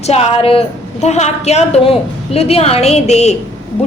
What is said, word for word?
ਚਾਰ ਦਹਾਕਿਆਂ ਤੋਂ ਲੁਧਿਆਣੇ ਦੇ